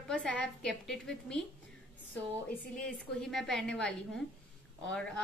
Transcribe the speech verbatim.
Purpose I have kept it with me, सो इसीलिए इसको ही मैं पहनने वाली हूँ। और